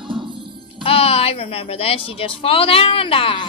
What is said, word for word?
Oh, I remember this. You just fall down and die.